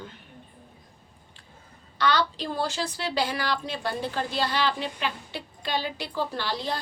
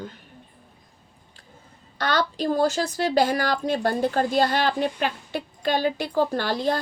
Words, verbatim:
आप इमोशंस में बहना आपने बंद कर दिया है, आपने प्रैक्टिकलिटी को अपना लिया